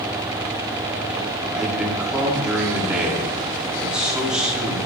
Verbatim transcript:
I've been calm during the day, but so soon